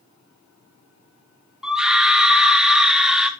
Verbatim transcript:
(no speech)